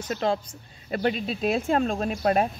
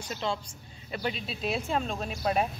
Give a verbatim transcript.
Tops बड़ी detail से हम लोगों ने पढ़ा है।